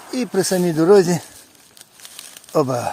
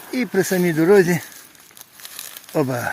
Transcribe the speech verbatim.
І при самій дорозі, оба,